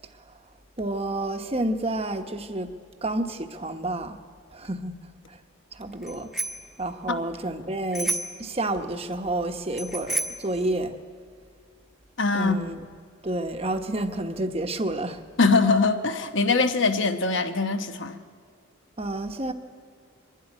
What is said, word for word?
我现在就是刚起床吧，差不多，然后准备下午的时候写一会儿作业。啊，嗯，对，然后今天可能就结束了。你那边现在几点钟呀？你刚刚起床。嗯，现在